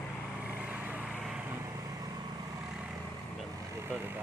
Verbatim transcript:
Ganda dito, diba?